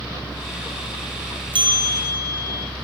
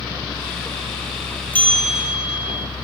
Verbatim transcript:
(no speech)